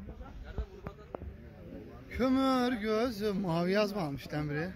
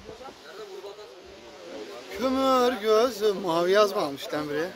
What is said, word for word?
Kömür gözüm mavi yazmamış Demri.